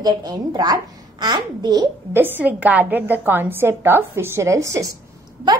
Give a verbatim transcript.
get entrapped, and they disregarded the concept of visceral cyst. But